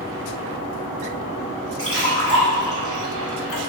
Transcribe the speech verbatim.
(no speech)